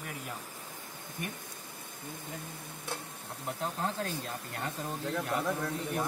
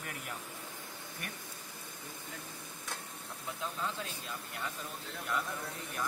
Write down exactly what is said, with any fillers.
गया फिर अब बताओ कहाँ करेंगे आप? यहाँ करोगे, यहाँ करोगे,